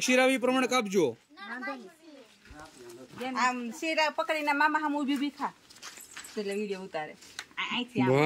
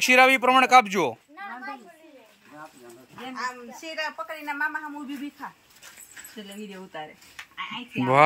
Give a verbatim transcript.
શિરાવી પ્રમાણે કાપજો. આમ શિરા પકડીને મામા હમ ઊભી ભીખા એટલે વિડિયો ઉતારે.